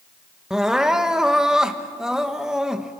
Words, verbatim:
(no speech)